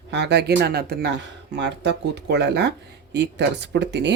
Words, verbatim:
ಹಾಗಾಗಿ ನಾನು ಅದನ್ನು ಮಾಡ್ತಾ ಕೂತ್ಕೊಳ್ಳಲ್ಲ, ಈಗ ತರಿಸ್ಬಿಡ್ತೀನಿ.